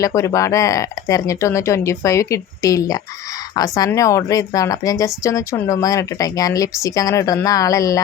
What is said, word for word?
ഇതിലൊക്കെ ഒരുപാട് തിരഞ്ഞിട്ടൊന്നും twenty five കിട്ടിയില്ല. അവസാനം ഓർഡർ ചെയ്തതാണ്. അപ്പോൾ ഞാൻ ജസ്റ്റ് ഒന്ന് ചുണ്ടുമ്പോൾ അങ്ങനെ ഇട്ടിട്ടെ. ഞാൻ ലിപ്സ്റ്റിക്ക് അങ്ങനെ ഇടുന്ന ആളല്ല.